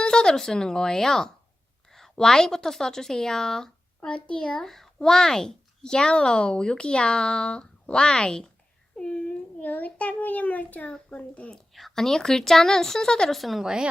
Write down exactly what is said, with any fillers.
순서대로 쓰는 거예요. Y부터 써주세요. 어디요? Y, yellow, 여기야. Y. 음, 여기 따분히 먼저 할 건데. 아니, 글자는 순서대로 쓰는 거예요.